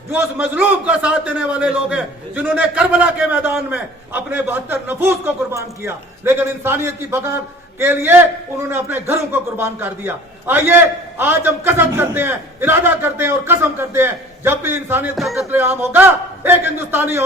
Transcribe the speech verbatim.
जो उस मजलूम का साथ देने वाले लोग हैं जिन्होंने करबला के मैदान में अपने बहत्तर नफूस को कुर्बान किया, लेकिन इंसानियत की बका के लिए उन्होंने अपने घरों को कुर्बान कर दिया। आइए आज हम कसम करते हैं, इरादा करते हैं और कसम करते हैं, जब भी इंसानियत का कत्लेआम होगा एक हिंदुस्तानी